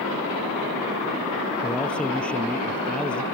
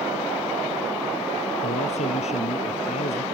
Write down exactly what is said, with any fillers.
I also wish I knew a thousand.